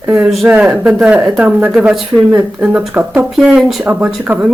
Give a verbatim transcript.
że będę tam nagrywać filmy na przykład top pięć albo ciekawe